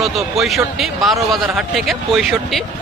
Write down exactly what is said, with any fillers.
পঁয়ষট্টি বারো বাজার হাট থেকে পঁয়ষট্টি